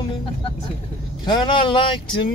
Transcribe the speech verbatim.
Kinda like to